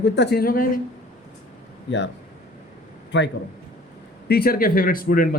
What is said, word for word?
कितना चेंज हो गया यार, ट्राई करो। टीचर के फेवरेट स्टूडेंट